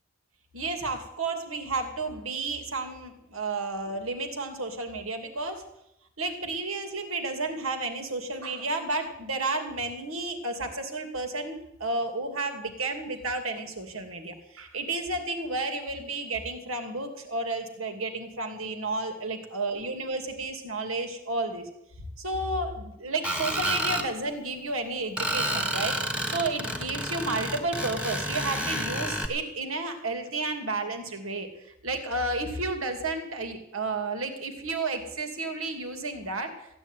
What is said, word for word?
Yes, of course, we have to be some uh, limits on social media because, like previously, we doesn't have any social media, but there are many uh, successful person uh, who have become without any social media. It is a thing where you will be getting from books or else by getting from the knowl like uh, universities knowledge all this. So, like social media doesn't give you any education, right? So it gives you multiple purpose. You have to use it in a healthy and balanced way. Like uh, if you doesn't uh, uh, like if you excessively using that,